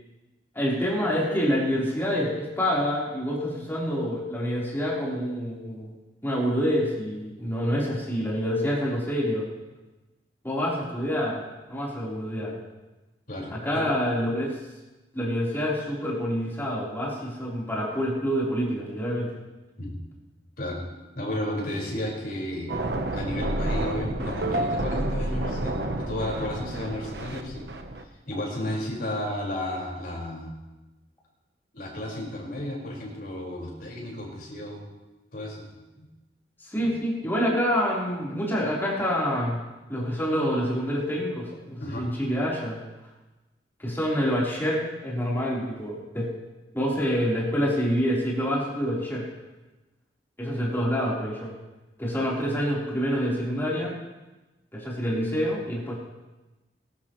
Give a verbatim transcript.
El tema es que la universidad es paga y vos estás usando la universidad como una boludez y no, no es así, la universidad es algo serio. Vos vas a estudiar, no vas a boludear. Claro, claro. Acá lo que es la universidad es súper politizado, vas y son para puros club de política, literalmente. Claro. No, bueno, lo que te decía es que a nivel de país, en Latinoamérica, toda la gente de la universidad, toda la sociedad universitaria, sí. Igual se necesita la, la, la clase intermedia, por ejemplo, los técnicos, que sé yo, todo eso. Sí, sí, igual acá, muchas, acá está los que son los, los secundarios técnicos, no sé si en Chile haya, que son el bachiller, es normal, tipo, de, vos en la escuela se divide en ciclo básico y bachiller. Eso es en todos lados, creo yo. Que son los tres años primeros de secundaria, que allá sería el liceo, y después